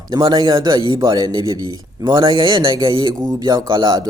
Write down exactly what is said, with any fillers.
မြန်မာနိုင်ငံအတွက်ရေးပါတဲ့နေ့ဖြစ်ပြီးမြန်မာနိုင်ငံရဲ့နိုင်ငံရေးအကူအပြောင်းကာလအတွက်